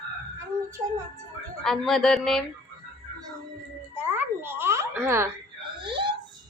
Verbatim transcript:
And mother name? Mother name. Huh.